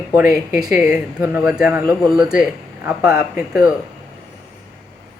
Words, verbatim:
পরে হেসে ধন্যবাদ জানালো, বলল যে আপা আপনি তো